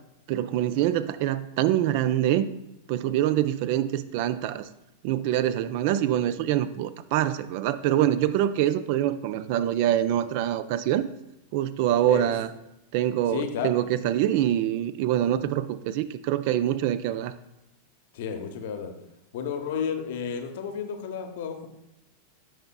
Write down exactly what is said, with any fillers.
pero como el incidente era tan grande, pues lo vieron de diferentes plantas nucleares alemanas y bueno, eso ya no pudo taparse, ¿verdad? Pero bueno, yo creo que eso podríamos conversarlo ya en otra ocasión. Justo ahora tengo, sí, claro. tengo que salir y, y bueno, no te preocupes, sí, que creo que hay mucho de qué hablar. Sí, hay mucho que hablar. Bueno, Roger, eh, nos estamos viendo, ojalá podamos